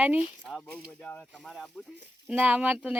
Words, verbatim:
ના અમાર તો